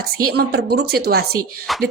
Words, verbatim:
memperburuk situasi.